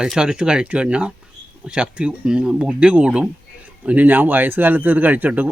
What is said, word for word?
പരിശോധിച്ച് കഴിച്ചു കഴിഞ്ഞാൽ ശക്തി ബുദ്ധി കൂടും. ഇനി ഞാൻ വയസ്സുകാലത്ത് ഇത് കഴിച്ചിട്ട്